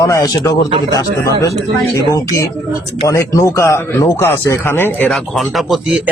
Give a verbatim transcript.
অনায়াসে ডগরতলিতে আসতে পারবেন এবং কি অনেক নৌকা নৌকা আছে এখানে, এরা ঘন্টা প্রতি